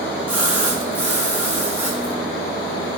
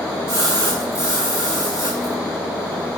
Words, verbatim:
(no speech)